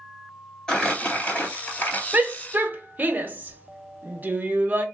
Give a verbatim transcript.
Mister Penis, do you like